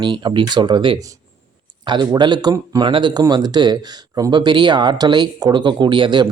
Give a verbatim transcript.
நீ அப்படின்னு சொல்கிறது அது உடலுக்கும் மனதுக்கும் வந்துட்டு ரொம்ப பெரிய ஆற்றலை கொடுக்கக்கூடியது.